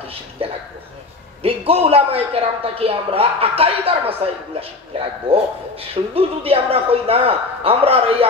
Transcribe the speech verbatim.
শিখতে লাগবো। বিজ্ঞ উলামায়ে কেরাম থেকে আমরা আকাইদার মাসাইলগুলা শিখতে লাগবো। শুধু যদি আমরা কই না আমরা এই